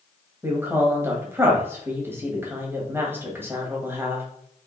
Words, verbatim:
We will call on Doctor Price for you to see the kind of master Cassandra will have.